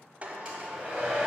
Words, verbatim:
(no speech)